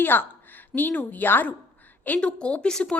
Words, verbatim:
ನೀನು ಯಾರು ಎಂದು ಕೋಪಿಸಿಕೊಂಡು